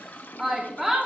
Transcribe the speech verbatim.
Alright, keep out.